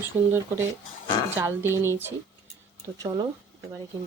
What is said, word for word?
সুন্দর করে জাল দিয়ে নিয়েছি। তো চলো এবারে কিন্তু